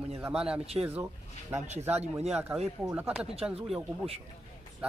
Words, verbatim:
mwenye dhamana ya michezo na mchezaji mwenyewe akawepo, unapata picha nzuri ya ukumbusho.